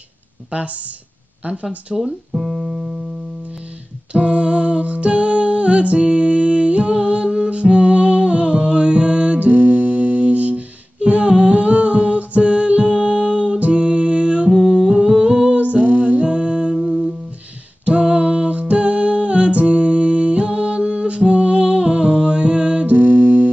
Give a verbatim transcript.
Bass. Anfangston. Tochter Zion, freue dich, jauchze laut Jerusalem. Tochter Zion, freue dich.